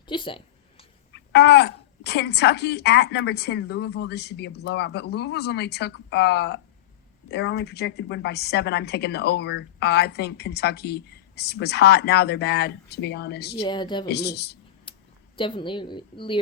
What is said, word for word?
Just saying. Uh, Kentucky at number ten, Louisville. This should be a blowout, but Louisville's only took uh, they're only projected win by seven. I'm taking the over. Uh, I think Kentucky was hot. Now they're bad, to be honest. Yeah, definitely. It's just definitely.